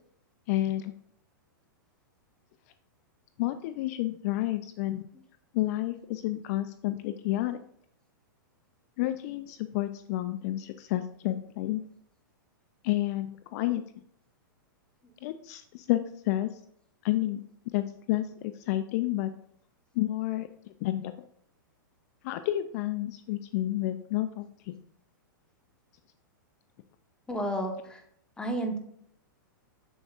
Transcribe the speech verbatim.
And motivation thrives when life isn't constantly chaotic. Routine supports long-term success gently and quietly. It's success, I mean, that's less exciting but more dependable. How do you balance routine with novelty? Well, I